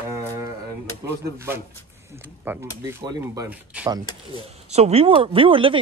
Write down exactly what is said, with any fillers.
uh, and close the bunt. Bunt. They call him bunt. Bunt. Yeah. So we were we were living.